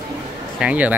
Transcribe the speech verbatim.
Sáng giờ ba